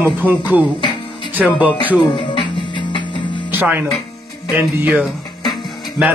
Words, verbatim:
Punku, Timbuktu, China, India.